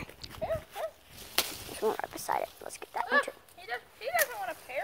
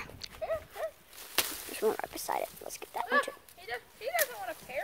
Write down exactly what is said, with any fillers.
There's one right beside it. Let's get that one too. He, does, he doesn't want a pear.